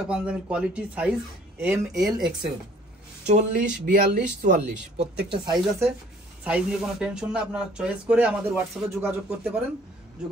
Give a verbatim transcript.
পাঞ্জাবির quality size M L XL চল্লিশ বিয়াল্লিশ চুয়াল্লিশ প্রত্যেকটা সাইজ আছে। সাইজ নিয়ে কোনো টেনশন না, আপনারা চয়েস করে আমাদের হোয়াটসঅ্যাপে যোগাযোগ করতে পারেন।